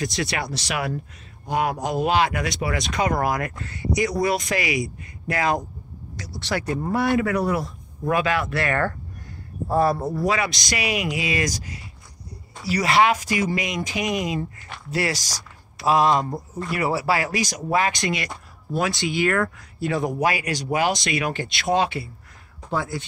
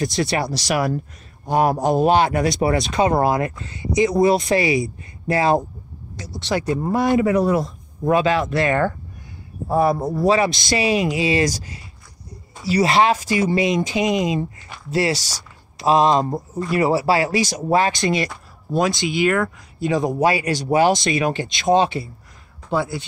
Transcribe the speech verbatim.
it sits out in the sun um, a lot. Now this boat has a cover on it. It will fade. Now it looks like there might have been a little rub out there. Um, what I'm saying is you have to maintain this, um, you know, by at least waxing it once a year, you know, the white as well, so you don't get chalking. But if